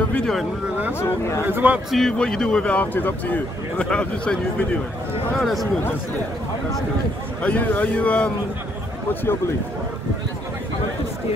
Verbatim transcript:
Video, that's all. It's up to you what you do with it after. It's up to you. I'm just showing you a video. Oh, that's good. That's good. That's good. Are you? Are you? Um. What's your belief?